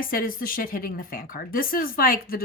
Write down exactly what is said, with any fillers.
said, is the shit hitting the fan card. This is like the